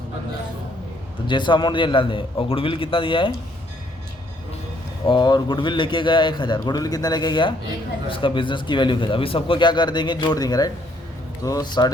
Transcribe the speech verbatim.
तो जैसा अमाउंट ये डाल दे। और गुडविल कितना दिया है, और गुडविल लेके गया एक हज़ार, गुडविल कितना लेके गया, उसका बिजनेस की वैल्यू क्या। अभी सबको क्या कर देंगे, जोड़ देंगे, राइट। तो साढ़े